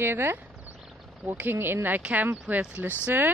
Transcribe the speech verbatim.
Together, walking in a camp with Lucerne.